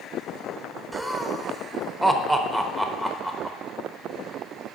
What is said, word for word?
(no speech)